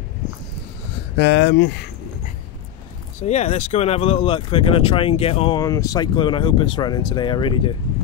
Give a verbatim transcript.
Um, so yeah, let's go and have a little look. We're going to try and get on Cyclo, and I hope it's running today, I really do.